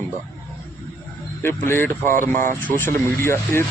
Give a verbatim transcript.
ਹੁੰਦਾ। ਇਹ ਪਲੇਟਫਾਰਮ ਆ, ਸੋਸ਼ਲ ਮੀਡੀਆ, ਇਹ